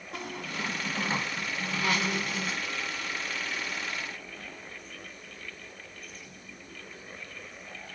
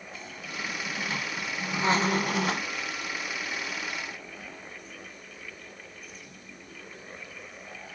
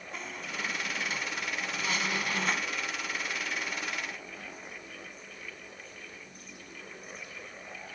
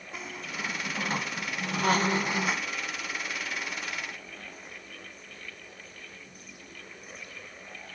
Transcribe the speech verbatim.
(no speech)